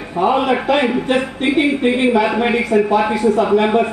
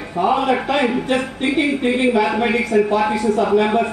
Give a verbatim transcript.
All the time, just thinking, thinking mathematics and partitions of numbers.